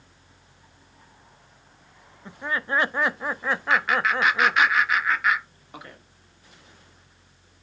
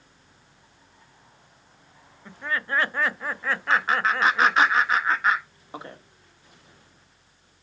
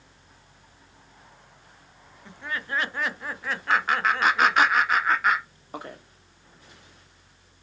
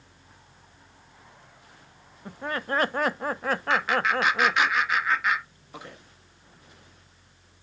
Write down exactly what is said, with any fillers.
Okay.